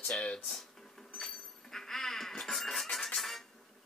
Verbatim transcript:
Toads.